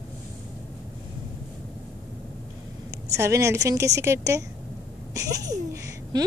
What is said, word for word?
सार्विन elephant कैसे करते हैं?